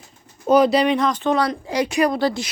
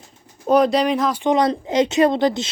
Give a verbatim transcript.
O demin hasta olan erkeğe bu da dişi.